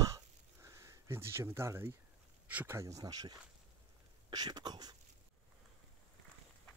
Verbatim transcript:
Więc idziemy dalej, szukając naszych grzybków.